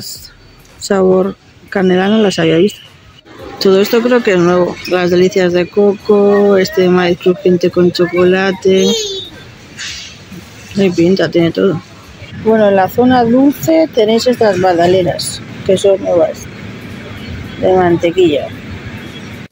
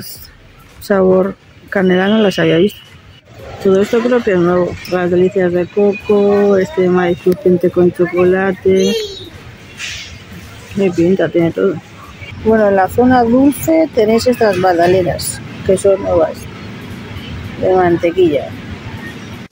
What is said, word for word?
sabor canela no las había visto. Todo esto creo que es nuevo. Las delicias de coco, este maíz crujiente con chocolate. Hay pinta, tiene todo. Bueno, en la zona dulce tenéis estas magdalenas, que son nuevas, de mantequilla.